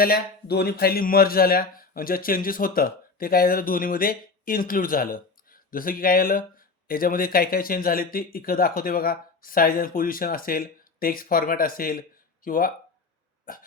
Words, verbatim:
झाल्या, दोन्ही फाईली मर्ज झाल्या आणि जे चेंजेस होतं ते काय झालं दोन्हीमध्ये इन्क्लूड झालं. जसं की काय झालं याच्यामध्ये काय काय चेंज झाले ते इकडे दाखवते बघा. साईज अँड पोझिशन असेल, टेक्स्ट फॉर्मॅट असेल किंवा